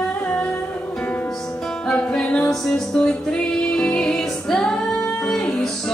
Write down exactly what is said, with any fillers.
Apenas estoy triste.